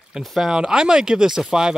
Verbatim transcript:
and found, I might give this a five